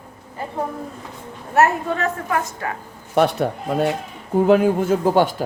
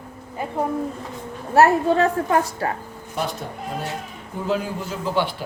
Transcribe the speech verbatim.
এখন রাহি গরু আছে পাঁচটা পাঁচটা মানে কুরবানির উপযোগ্য পাঁচটা।